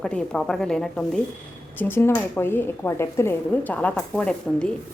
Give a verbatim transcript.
ఒకటి ప్రాపర్గా లేనట్టుంది, చిన్న చిన్నవి అయిపోయి ఎక్కువ డెప్త్ లేదు, చాలా తక్కువ డెప్త్ ఉంది.